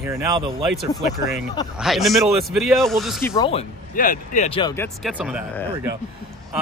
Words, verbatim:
here. Now the lights are flickering nice. in the middle of this video. We'll just keep rolling. Yeah, yeah, Joe, get, get some of that. There we go.